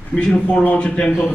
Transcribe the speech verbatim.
Mission four launch attempt